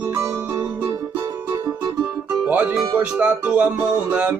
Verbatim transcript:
Pode encostar tua mão na